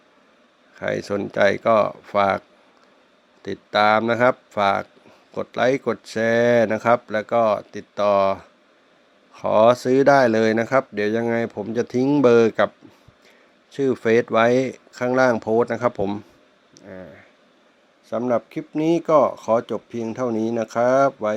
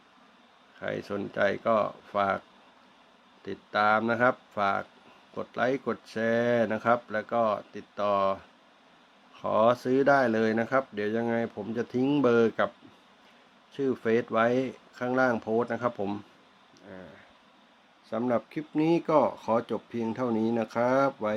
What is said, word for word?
ใครสนใจก็ฝากติดตามนะครับฝากกดไลค์กดแชร์นะครับแล้วก็ติดต่อขอซื้อได้เลยนะครับเดี๋ยวยังไงผมจะทิ้งเบอร์กับชื่อเฟซไว้ข้างล่างโพสต์นะครับผมสำหรับคลิปนี้ก็ขอจบเพียงเท่านี้นะครับไว้